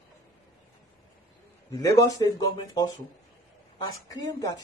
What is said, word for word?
The Lagos state government also has claimed that